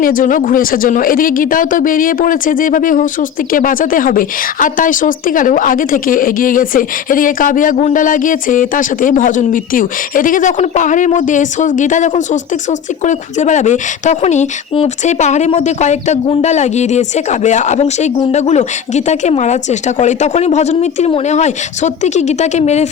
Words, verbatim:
এর জন্য ঘুরে আসার জন্য। এদিকে গীতাও তো বেরিয়ে পড়েছে যেভাবে হোক স্বস্তিককে বাঁচাতে হবে, আর তাই স্বস্তিক আরও আগে থেকে এগিয়ে গেছে। এদিকে কাবিয়া গুন্ডা লাগিয়েছে, তার সাথে ভজন মৃত্যু। এদিকে যখন পাহাড়ের মধ্যে গীতা যখন স্বস্তিক স্বস্তিক করে খুঁজে বেড়াবে, তখনই সেই পাহাড়ের মধ্যে কয়েকটা গুন্ডা লাগিয়ে দিয়েছে কাবিয়া, এবং সেই গুন্ডাগুলো গীতাকে মারার চেষ্টা করে। তখনই ভজন মৃত্যুর মনে হয় সত্যি কি গীতাকে মেরে